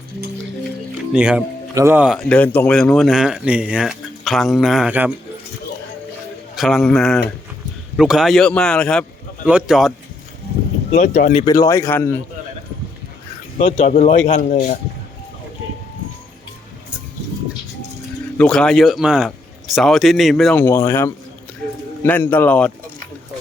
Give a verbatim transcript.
นี่ครับแล้วก็เดินตรงไปทางนู้นนะฮะนี่ฮะคลังนาครับคลังนาลูกค้าเยอะมากนะครับรถจอดรถจอดนี่เป็นร้อยคันรถจอดเป็นร้อยคันเลยอะลูกค้าเยอะมากเสาร์อาทิตย์นี่ไม่ต้องห่วงนะครับแน่นตลอด